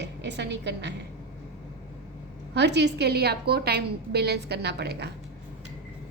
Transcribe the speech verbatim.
ऐसा नहीं करना है। हर चीज़ के लिए आपको टाइम बैलेंस करना पड़ेगा।